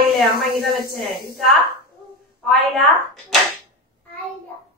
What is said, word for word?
அம்மா இத வச்சேன் இருக்கா வாயிலா